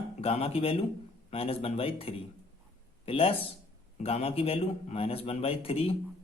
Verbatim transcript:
gamma की value minus one by three plus gamma की value minus one by three